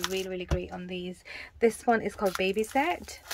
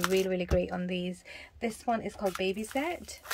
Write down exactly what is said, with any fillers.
Really, really great on these. This one is called Baby Set.